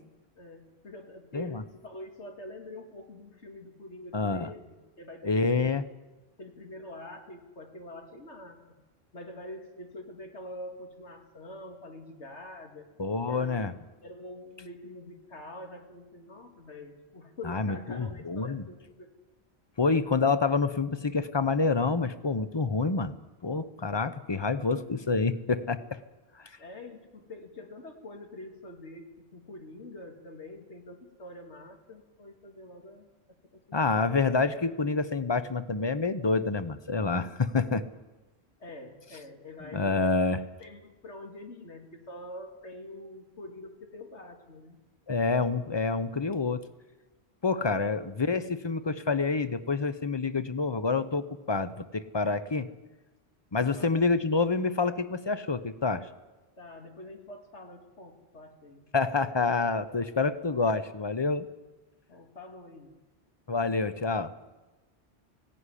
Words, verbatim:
É, porque eu até, É você massa. falou isso, eu até lembrei um pouco do filme do Coringa com Ah, ele, que vai ter aquele, é. aquele primeiro ato, e pô, aquele lá eu achei massa. Mas agora eles, eles foram fazer aquela continuação com a Lady Gaga, que Pô, era, um- né? era um meio que musical, já que eu falei, nossa, velho, tipo, Ah, eles muito tacaram na história ruim. toda. Pô, e quando ela tava no filme, eu pensei que ia ficar maneirão, mas, pô, muito ruim, mano. Pô, caraca, fiquei raivoso com isso aí. É, e, tipo, tem- tinha tanta coisa pra eles fazer, tipo, com Coringa também, tem tanta história massa, foi fazer logo a- essa Ah, a continuação. verdade é que Coringa sem Batman também é meio doido, né, mano? Sei lá. É, é, ele vai, não É, tem muito pra onde ele ir, né? Porque só tem o Coringa porque tem o Batman, né? é, um, é, um cria o outro. Pô, cara, vê esse filme que eu te falei aí, depois você me liga de novo. Agora eu tô ocupado, vou ter que parar aqui. Mas você me liga de novo e me fala o que que você achou, o que que tu acha? Tá, depois a gente pode falar, eu te conto o que eu achei. Eu espero que tu goste. Valeu? Então, falou aí. Valeu, tchau.